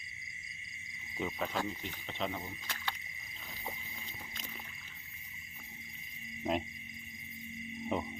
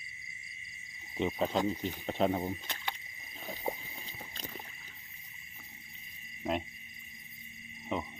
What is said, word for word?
เกือบกระชันอีกทีกระชันครับผมไหนโอ้